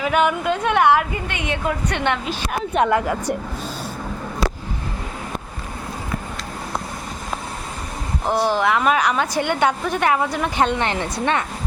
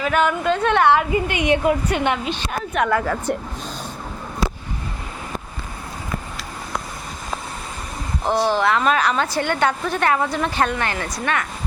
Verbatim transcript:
Camera on করেছিল আর কিন্তু ইয়ে করছে না, বিশাল চালাক আছে ও। আমার আমার ছেলে দাঁত পর্যন্ত আমার জন্য খেলনা এনেছে না।